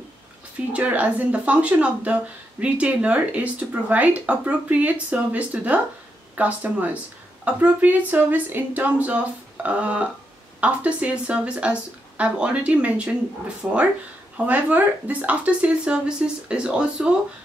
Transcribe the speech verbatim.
feature, as in the function of the retailer is to provide appropriate service to the customers. Appropriate service in terms of uh, after sales service, as I've already mentioned before. However, this after sales services is also